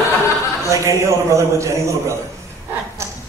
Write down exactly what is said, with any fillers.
Like any older brother with any little brother.